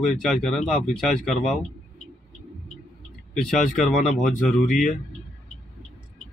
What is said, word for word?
Recharge करना तो आप रिचार्ज करवाओ। रिचार्ज करवाना बहुत ज़रूरी है।